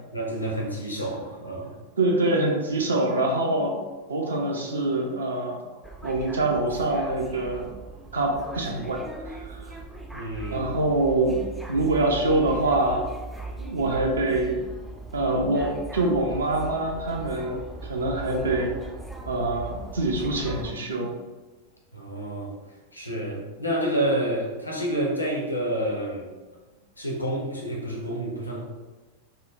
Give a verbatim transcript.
那真的很棘手，嗯。对对，很棘手。然后头疼的是，呃，我们家楼上那个他不想关，然嗯。后如果要修的话，我还得，呃，我就我妈妈他们可能还得，呃，自己出钱去修。哦，是，那这个它是一个在一个是公是不是公寓不算